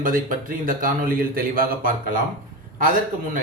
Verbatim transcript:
என்பதை பற்றி இந்த காணொளியில் தெளிவாக பார்க்கலாம். அதற்கு முன்னாடி